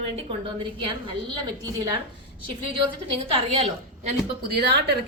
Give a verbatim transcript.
വേണ്ടി കൊണ്ടുവന്നിരിക്കുകയാണ്. നല്ല മെറ്റീരിയലാണ്. ഷിഫ്ലി ജോർജറ്റ് നിങ്ങൾക്ക് അറിയാലോ, ഞാൻ ഇപ്പൊ പുതിയതായിട്ട് ഇറക്കി